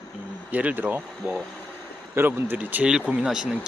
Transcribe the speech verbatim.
음, 예를 들어 뭐 여러분들이 제일 고민하시는